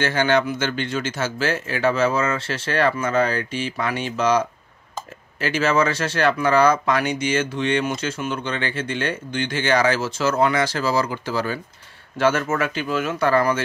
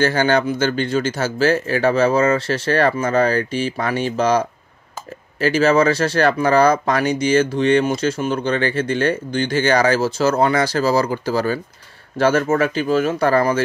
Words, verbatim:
যেখানে আপনাদের ভিডিওটি থাকবে এটা ব্যবহারের শেষে আপনারা এটি পানি বা এটি ব্যবহারের শেষে আপনারা পানি দিয়ে ধুয়ে মুছে সুন্দর করে রেখে দিলে দুই থেকে আড়াই বছর অনায়াসে ব্যবহার করতে পারবেন। যাদের প্রোডাক্টটি প্রয়োজন তারা আমাদের